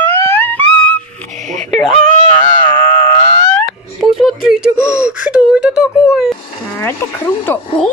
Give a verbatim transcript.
Посмотрите, что это такое? Это круто.